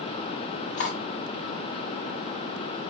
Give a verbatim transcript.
(no speech)